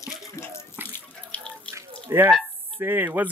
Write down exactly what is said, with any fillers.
Yes. Hey, what's